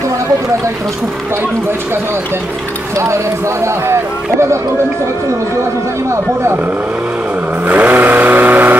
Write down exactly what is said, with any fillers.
Na poprvé tady trošku pajdu večkař, ale ten přehledem zvládá. Oba za proudem se vepředu rozdělá, že za nima voda.